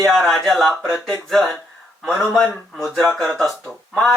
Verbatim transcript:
या राजाला प्रत्येक जण मनोमन मुजरा करत असतो.